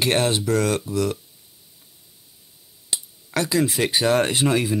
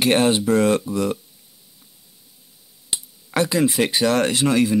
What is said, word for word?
It has broke, but I can fix that. It's not even